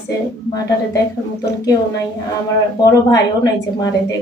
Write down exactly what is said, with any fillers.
মাটারে দেখার মতন কেউ নাই, আর আমার বড় ভাইও নাই যে মারে দেখ।